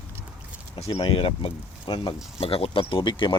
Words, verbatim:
Kasi mahirap mag, mag, magkakot ng tubig kaya